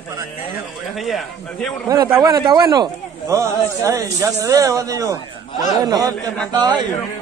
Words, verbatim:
Bueno, está bueno, está bueno. No, ya se ve, bueno, yo. Bueno.